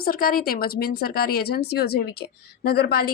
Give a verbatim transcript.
સરકારી તેમજ બિનસરકારી એજન્સીઓ જેવી કે નગરપાલિકા